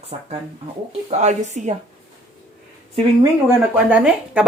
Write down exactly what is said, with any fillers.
Sakan. Ah, okay, kaayo siya. Si Wingwing, huwag nagkuhan dani?